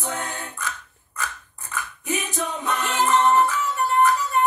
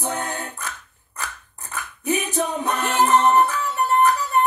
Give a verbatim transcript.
sweat. Hit your mama.